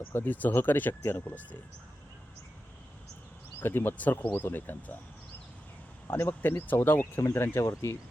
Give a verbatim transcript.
कधी सहकारी शक्ती अनुकूल असते, कधी मत्सर खोबतो नेत्यांचा. आणि मग त्यांनी चौदा मुख्यमंत्र्यांच्यावरती